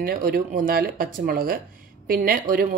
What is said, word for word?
പിന്നെ ഒരു മൂന്നാല് പച്ചമുളക്, പിന്നെ ഒരു